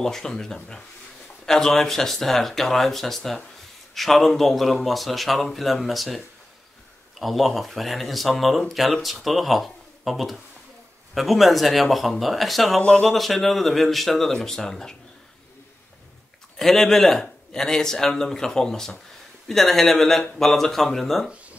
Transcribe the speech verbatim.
Ulaşdım birdən-birə. Əcaib səslər, qarayib səslər, şarın doldurulması, şarın pilənməsi. Allahu Akbar. Yəni insanların gəlib çıxdığı hal. Və budur. Və bu mənzərəyə baxanda, əksər hallarda da, şeylərdə də, verilişlərdə də göstərirlər. Elə belə, yəni heç əlimdə mikrofon olmasın. Bir dənə elə belə balaca kamerindən